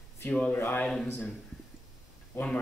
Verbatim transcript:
a few other items and one more